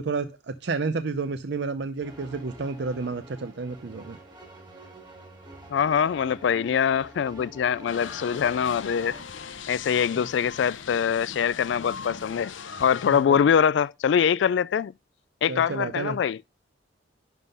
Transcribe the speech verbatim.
थोड़ा अच्छा है ना इन सब चीज़ों में, इसलिए मेरा मन किया कि तेरे से पूछता हूँ, तेरा दिमाग अच्छा चलता है इन सब चीज़ों में। हाँ हाँ, मतलब पहेलियाँ बुझा मतलब सुलझाना और ऐसे ही एक दूसरे के साथ शेयर करना बहुत पसंद है। और थोड़ा बोर भी हो रहा था, चलो यही कर लेते हैं। एक चल काम चल करते आजा हैं ना ना। भाई,